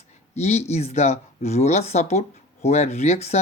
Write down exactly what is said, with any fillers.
E is the roller support where reaction